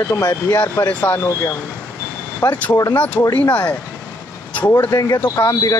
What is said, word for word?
तो मैं भी यार परेशान हो गया हूँ, पर छोड़ना थोड़ी ना है, छोड़ देंगे तो काम बिगड़